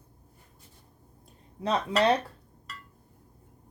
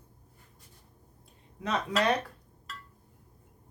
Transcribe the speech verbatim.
nutmeg,